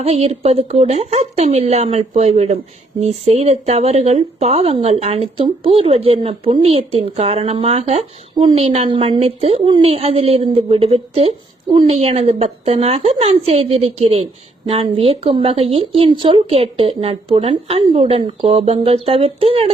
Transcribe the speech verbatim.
இருப்பது கூட அர்த்தமில்லாமல் போய்விடும். நீ செய்த தவறுகள், பாவங்கள் அனைத்தும் பூர்வ ஜென்ம புண்ணியத்தின் காரணமாக உன்னை நான் மன்னித்து உன்னை அதிலிருந்து விடுவித்து உன்னை எனது பக்தனாக நான் செய்திருக்கிறேன். நான் வியக்கும் வகையில் என் சொல் கேட்டு நட்புடன், அன்புடன், கோபங்கள் தவிர்த்து நட